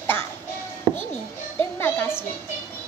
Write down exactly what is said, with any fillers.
Ini, terima kasih.